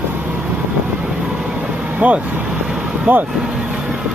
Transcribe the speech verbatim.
Moço, moço.